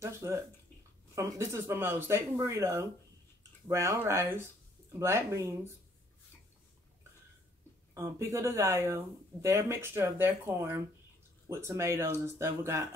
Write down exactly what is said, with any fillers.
That's good. From this is from a steak and burrito, brown rice, black beans, um, pico de gallo, their mixture of their corn with tomatoes and stuff. We got